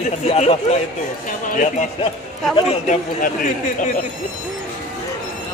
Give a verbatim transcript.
Di atasnya itu, di atasnya, di atasnya pun ada.